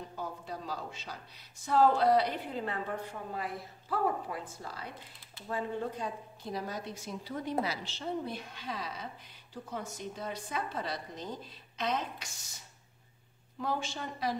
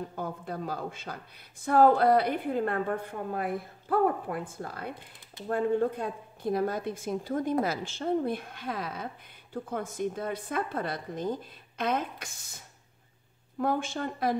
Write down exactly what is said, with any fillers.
of the motion. So uh, if you remember from my PowerPoint slide, when we look at kinematics in two dimensions, we have to consider separately x motion and